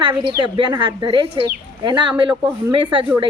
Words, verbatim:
આવી રીતે અભિયાન હાથ ધરે છે એના અમે લોકો હંમેશા જોડાઈ